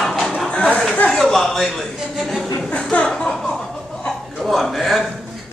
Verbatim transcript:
I'm having to pee a lot lately. Come on, man.